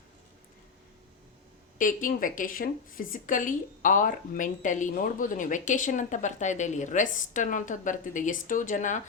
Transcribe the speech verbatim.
Taking vacation physically R mentally. ನೋಡ್ಬೋದು ನೀವು vacation ಅಂತ ಬರ್ತಾ ಇದೆ, ಇಲ್ಲಿ ರೆಸ್ಟ್ ಅನ್ನೋಂಥದ್ದು ಬರ್ತಿದೆ. ಎಷ್ಟೋ ಜನ